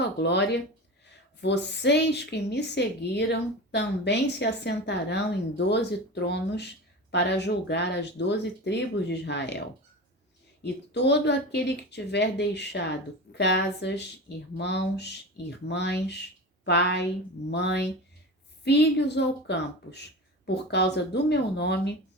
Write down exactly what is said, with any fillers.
glória, vocês que me seguiram também se assentarão em doze tronos para julgar as doze tribos de Israel. E todo aquele que tiver deixado casas, irmãos, irmãs, pai, mãe, filhos ou campos, por causa do meu nome,